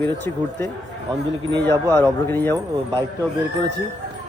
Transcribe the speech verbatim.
বেরোচ্ছি ঘুরতে, অঞ্জলিকে নিয়ে যাব আর অভ্রকে নিয়ে যাবো। বাইকটাও বের করেছি,